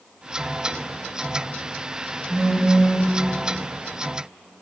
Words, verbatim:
(no speech)